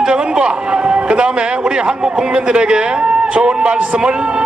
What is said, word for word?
정은과 그 다음에 우리 한국 국민들에게 좋은 말씀을